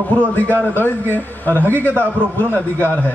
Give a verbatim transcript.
पूरा अधिकार है दहेज के और हकीकत आपरो पूर्ण अधिकार है।